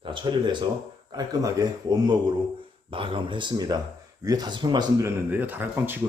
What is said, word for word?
다 처리를 해서 깔끔하게 원목으로 마감을 했습니다. 위에 다섯 평 말씀드렸는데요. 다락방 치고